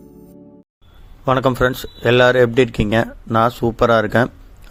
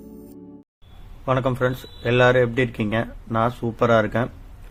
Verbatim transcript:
வணக்கம் ஃப்ரெண்ட்ஸ், எல்லோரும் எப்படி இருக்கீங்க? நான் சூப்பராக இருக்கேன்.